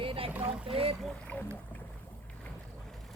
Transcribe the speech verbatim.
ได้กองเตะ